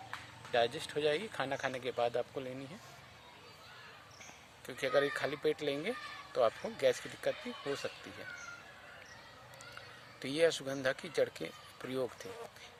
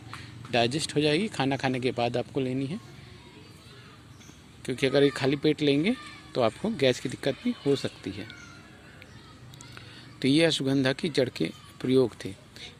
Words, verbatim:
Digest हो जाएगी। खाना खाने के बाद आपको लेनी है, क्योंकि अगर ये खाली पेट लेंगे तो आपको गैस की दिक्कत भी हो सकती है। तो ये अश्वगंधा की जड़ के प्रयोग थे।